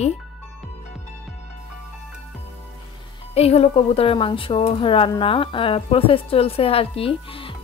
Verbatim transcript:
এই হলো কবুতরের মাংস রান্না, প্রসেস চলছে আর কি।